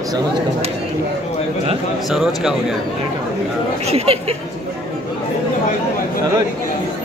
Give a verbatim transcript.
सरोज का हो गया, सरोज का हो गया। सरोज